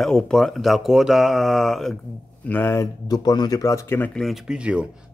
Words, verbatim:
O, da cor da, né, do pano de prato que minha cliente pediu.